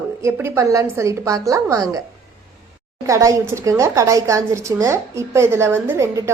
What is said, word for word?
எப்படி பண்ணலான்னு சொல்லிட்டு பார்க்கலாம் வாங்க. கடாய் வச்சிருக்கேங்க, கடாய் காஞ்சிருச்சுங்க. இப்போ இதில் வந்து ரெண்டு